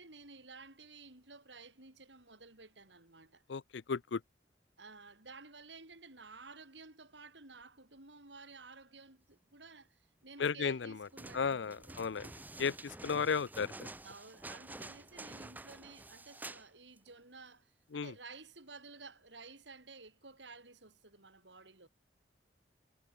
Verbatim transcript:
నేను ఇలాంటివి ఇంట్లో ప్రయత్నించడం మొదలుపెట్టాననమాట. ఓకే. గుడ్. గుడ్. ఆ! దానివల్ల ఏంటంటే నా ఆరోగ్యంతో పాటు నా కుటుంబం వారి ఆరోగ్యం కూడా నేను కేర్ మెరుగైందన్నమాట. ఆ! తీసుకున్నట్టవుతది. అవునండి. కేర్ తీసుకున్న వారే అవుతారు. అవును. అందుకనేసి నేను ఇంట్లోనే అంటే స ఈ జొన్న అంటే హ్మ్. రైస్ బదులుగా రైస్ అంటే ఎక్కువ క్యాలరీస్ ఒస్తది మన బాడీలో.